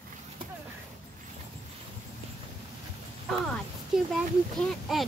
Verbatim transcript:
Oh, it's too bad we can't edit.